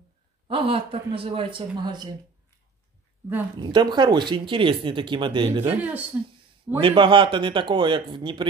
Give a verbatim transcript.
Агат, так называется в магазин. Да. Там хороші, інтересні такі моделі, да? Інтересні. Мої... Не багато, не такого, як в Дніпрі.